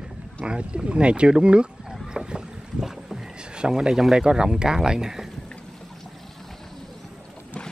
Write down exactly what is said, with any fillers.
Mà này chưa đúng nước. Xong ở đây, trong đây có rộng cá lại nè.